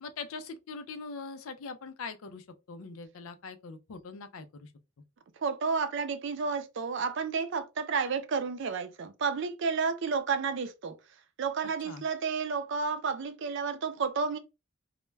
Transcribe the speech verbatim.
मग त्याच्या सिक्युरिटी साठी आपण काय करू शकतो? म्हणजे त्याला काय करू फोटोंना काय करू शकतो? फोटो आपला डी जो असतो, आपण ते फक्त प्रायव्हेट करून ठेवायचं. पब्लिक केलं की लोकांना दिसतो. लोकांना अच्छा. दिसलं ते लोकं पब्लिक केल्यावर तो फोटो मी